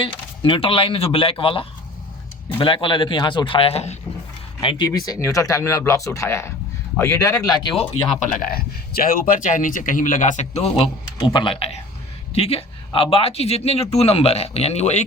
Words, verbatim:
Neutral line है जो black वाला, ब्लैक वाला देखो यहाँ से उठाया है, एनटीबी से न्यूट्रल टर्मिनल ब्लॉक से उठाया है और ये डायरेक्ट लाके वो यहाँ पर लगाया है, चाहे ऊपर चाहे नीचे कहीं भी लगा सकते हो, वो ऊपर लगाया है। ठीक है। अब बाकी जितने जो टू नंबर है यानी वो एक